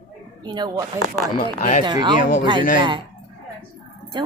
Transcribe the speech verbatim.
You know what people are. I asked you again, what was your name? Back.